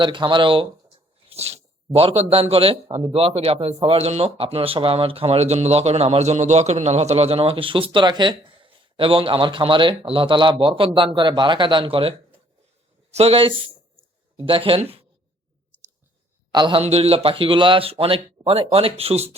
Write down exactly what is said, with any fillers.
তার খামারেও বরকত দান করে। আমি দোয়া করি আপনাদের সবার জন্য, আপনারা সবাই আমার খামারের জন্য দোয়া করবেন, আমার জন্য দোয়া করবেন। আল্লাহ তাআলা যেন আমাকে সুস্থ রাখে এবং আমার খামারে আল্লাহ তাআলা বরকত দান করে, বারাকা দান করে। সো গাইস দেখেন আলহামদুলিল্লাহ পাখিগুলা অনেক অনেক অনেক সুস্থ,